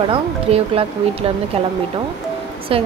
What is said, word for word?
படம் த்ரீ ஓ கிளாக் வீட்டிலேருந்து கிளம்பிட்டோம். ஸோ